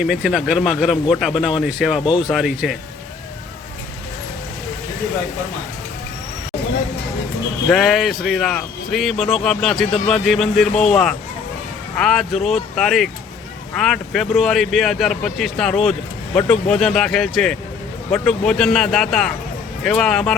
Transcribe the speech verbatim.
મેથીના ગરમા ગરમ ગોટા બનાવવાની સેવા બહુ સારી છે. જય શ્રી રામ. શ્રી મનોકામના સિદ્ધ હનુમાનજી મંદિર મહુવા. આજ રોજ તારીખ આઠ ફેબ્રુઆરી બે હજાર પચીસના રોજ બટુક ભોજન રાખેલ છે. બટુક ભોજનના દાતા એવા અમારા